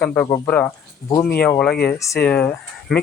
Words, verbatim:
ಇರ್ತಕ್ಕಂಥ ಗೊಬ್ಬರ ಭೂಮಿಯ ಒಳಗೆ ಸೇ ಮಿಕ್ಸ್